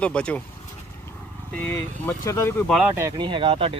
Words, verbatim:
ਤੋਂ ਬਚੋ। ਤੇ ਮੱਛਰ ਦਾ ਵੀ ਕੋਈ ਬਾਹਲਾ ਅਟੈਕ ਨਹੀਂ ਹੈਗਾ ਤੁਹਾਡੇ